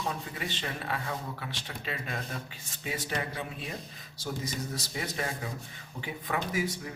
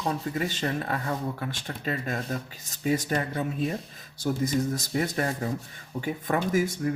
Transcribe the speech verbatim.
configuration, I have constructed uh, the space diagram here. So this is the space diagram. Okay, from this we